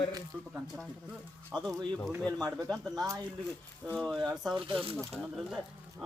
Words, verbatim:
ಸ್ವಲ್ಪ ಕನ್ಸ್ಟ್ರಕ್ಷನ್ ಇತ್ತು, ಅದು ಈ ಭೂಮಿಯಲ್ಲಿ ಮಾಡ್ಬೇಕಂತ ನಾ ಇಲ್ಲಿ ಎರಡ್ ಸಾವಿರದ ಹನ್ನೊಂದರಿಂದ